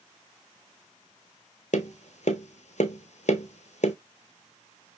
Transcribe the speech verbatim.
(no speech)